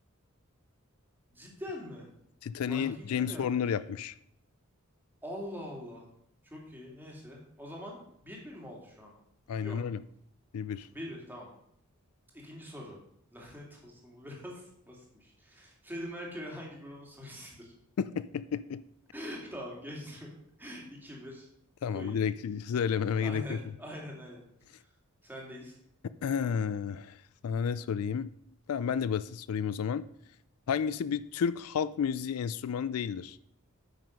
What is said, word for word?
Cidden mi? Ben Titanic'i James Horner bilmiyordum. yapmış. Allah Allah. Çok iyi. Neyse. O zaman bir bir mi oldu şu an? Aynen Yok. öyle. Bir bir. Bir bir tamam. İkinci soru. Lanet olsun bu biraz basitmiş. Freddie Mercury hangi grubun solistidir? Tamam geçtim. iki bir. Tamam, Point. direkt söylememe gerek yok. Aynen aynen aynen. Sendeyiz. Sana ne sorayım? Tamam, ben de basit sorayım o zaman. Hangisi bir Türk halk müziği enstrümanı değildir?